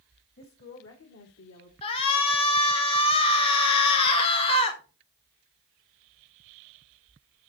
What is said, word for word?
This girl recognized the yellow... Ah!